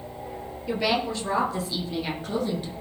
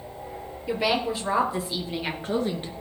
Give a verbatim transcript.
Your bank was robbed this evening at closing